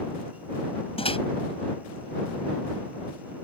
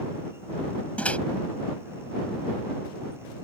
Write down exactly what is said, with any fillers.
(no speech)